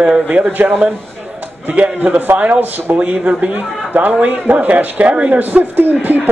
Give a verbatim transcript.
Uh, the other gentleman to get into the finals will either be Donnelly or Cash Carey. I mean, there's fifteen people.